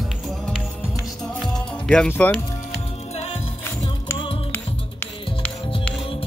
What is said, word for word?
You having fun?